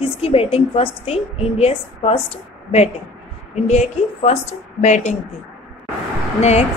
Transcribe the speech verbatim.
किसकी batting first थी? India first batting, India की फर्स्ट बैटिंग थी। नेक्स्ट,